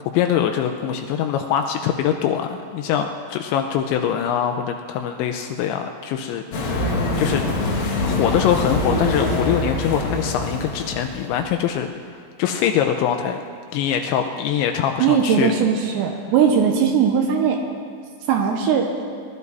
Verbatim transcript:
普遍都有这个共性，就是他们的花期特别的短。你像就像周杰伦啊，或者他们类似的呀，就是就是火的时候很火，但是五六年之后，他那个嗓音跟之前比，完全就是就废掉的状态，音也跳，音也唱不上去。我也觉得是不是？我也觉得，其实你会发现，反而是